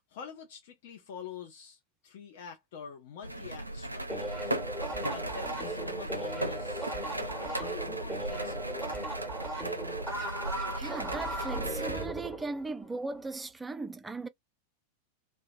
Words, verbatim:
Hollywood strictly follows three act or multi act structures, while Telugu cinema follows only two acts in a film. Yeah, that flexibility can be both a strength and